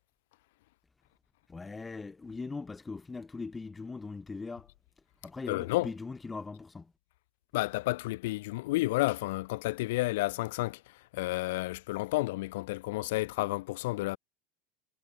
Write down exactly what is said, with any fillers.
Ouais, oui et non, parce qu'au final, tous les pays du monde ont une T V A. Après, il y a Euh, beaucoup de pays non. du monde qui l'ont à vingt pour cent. Bah, t'as pas tous les pays du monde. Oui, voilà, enfin, quand la T V A elle est à cinq virgule cinq, euh, je peux l'entendre, mais quand elle commence à être à vingt pour cent de la